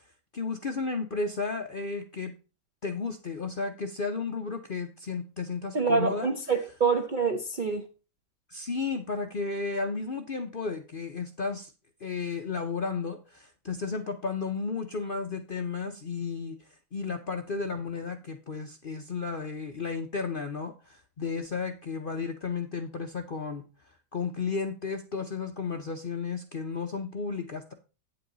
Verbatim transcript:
que busques una empresa eh, que te guste, o sea, que sea de un rubro que sien- te sientas Claro, un cómoda. sector que sí, Sí, para que al mismo tiempo de que estás eh, laborando, te estés empapando mucho más de temas y, y la parte de la moneda que pues es la de la interna, ¿no? De esa que va directamente empresa con, con clientes, todas esas conversaciones que no son públicas